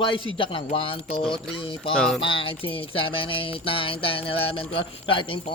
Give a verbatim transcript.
Pa si Jack lang. one, two, three, four, five, six, seven, eight, nine, ten, eleven, twelve, thirteen,